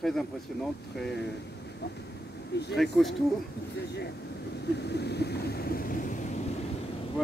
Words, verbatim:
Très impressionnante, très, très costaud.